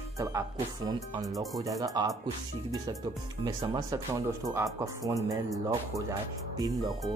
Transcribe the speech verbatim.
तब आपको phone unlock हो जाएगा। आप कुछ सीख भी सकते हो। मैं समझ सकता हूँ दोस्तों, आपका फ़ोन में लॉक हो जाए, पिन लॉक हो